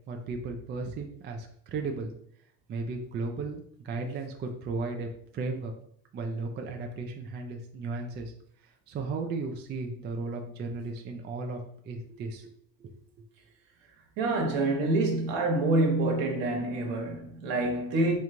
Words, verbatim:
what people perceive as credible. Maybe global guidelines could provide a framework while local adaptation handles nuances. So, how do you see the role of journalists in all of it- this? Yeah, journalists are more important than ever. Like they